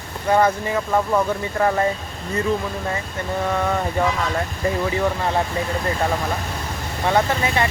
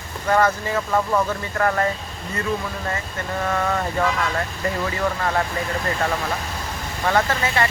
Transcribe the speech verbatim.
तर अजून एक आपला ब्लॉगर मित्र आला आहे, नीरू म्हणून आहे, त्यानं ह्याच्यावरून आला आहे, दहिवडीवरून आला आपल्या इकडे भेटायला मला मला तर नाही काय